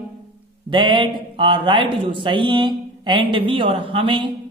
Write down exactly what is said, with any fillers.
that are right जो सही है, एंड वी और हमें